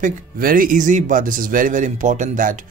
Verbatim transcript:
Pick very easy, but this is very very important that